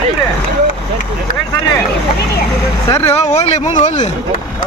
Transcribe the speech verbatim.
ಸರಿ ಹೋಗ್ಲಿ ಮುಂದೆ ಹೋಗ್ಲಿ.